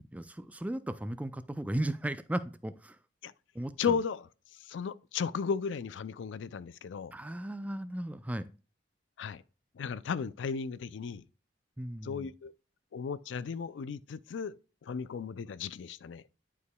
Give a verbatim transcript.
いや、そそれだったらファミコン買った方がいいんじゃないかなといや、思っちゃう。ちょうどその直後ぐらいにファミコンが出たんですけど。ああ、なるほど、はい。はい。だから多分タイミング的に、うん。そういうおもちゃでも売りつつ、ファミコンも出た時期でしたね。